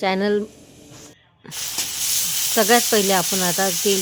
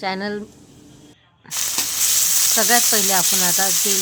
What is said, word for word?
channel सगळ्यात पहिले आपण आता तेल